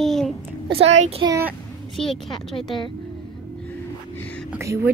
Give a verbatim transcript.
Sorry, cat. See the cats right there. Okay, we're